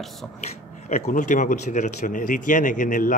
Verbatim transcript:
Ecco, un'ultima considerazione. Ritiene che nella